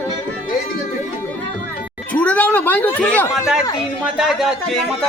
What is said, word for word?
ছুড়ে দাও না, বাইরে ছুড়ে দাও। মাথায় তিন মাথায় যাচ্ছে, মাথায়